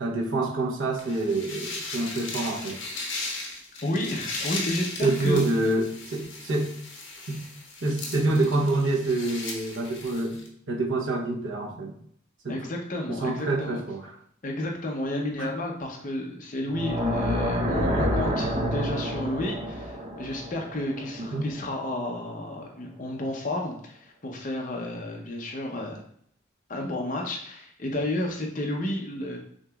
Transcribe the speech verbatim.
ta défense comme ça, c'est, c'est un peu fort en fait. Oui, oui, j'espère c'est dur que... de, c'est, c'est, c'est, c'est dur de contourner ce, la, défense, la défenseur d'Inter en fait. C'est, exactement, ils sont exactement. Très très forts. Exactement, Lamine Yamal parce que c'est lui, euh, on compte déjà sur lui. J'espère que, qu'il, qu'il sera en bonne forme pour faire euh, bien sûr euh, un bon match. Et d'ailleurs, c'était lui le